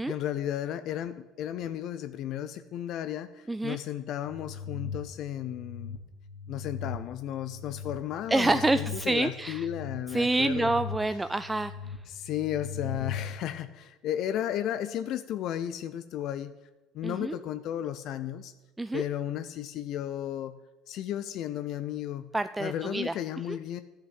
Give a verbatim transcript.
En realidad era era era mi amigo desde primero de secundaria, Ujú. nos sentábamos juntos en nos sentábamos, nos nos formábamos juntos en la Sí, fila, me sí, acuerdo. no, bueno, ajá. Sí, o sea, e era era siempre estuvo ahí siempre estuvo ahí. No me Ujú. tocó en todos los años, Ujú. pero aún así siguió siguió siendo mi amigo. Parte La de tu verdad me vida. caía muy Ujú. bien.